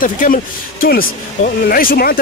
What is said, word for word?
في كامل تونس. نعيشوا معناتها